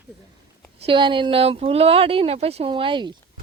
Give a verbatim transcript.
શિવાની ફૂલ વાળી ને પછી હું આવી.